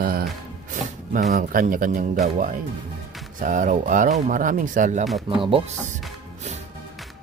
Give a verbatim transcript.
uh, mga kanya-kanyang gawain sa araw-araw. Maraming salamat mga boss.